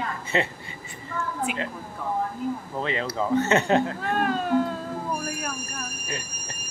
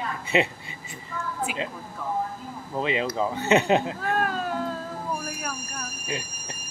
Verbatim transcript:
即管講，冇乜嘢好講。冇理由㗎。